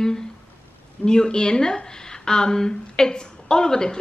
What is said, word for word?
new in. Um, it's all over the place.